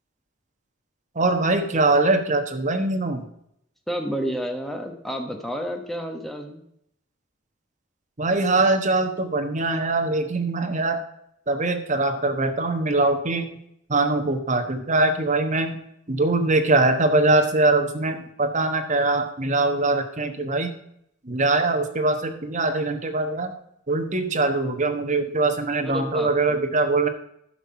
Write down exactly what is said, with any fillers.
और भाई क्या हाल है, क्या चल रहा है इन दिनों? सब बढ़िया यार। आप बताओ यार, क्या हाल चाल है। भाई हाल चाल तो बढ़िया है यार, लेकिन मैं यार तबीयत खराब कर बैठा हूँ मिलावटी खानों को खा के। क्या है कि भाई मैं दूध लेके आया था बाजार से यार, उसमें पता ना क्या मिला उला रखे हैं कि भाई ले आया, उसके बाद से पिया, आधे घंटे बाद यार उल्टी चालू हो गया मुझे। उसके बाद से मैंने अरे डॉक्टर बाप रे। वगैरह दिखा, बोल